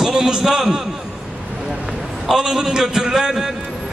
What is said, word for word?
kolumuzdan alınıp götürülen